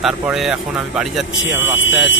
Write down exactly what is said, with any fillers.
তারপরে এখন আমি বাড়ি যাচ্ছি, আমি রাস্তায় আছি।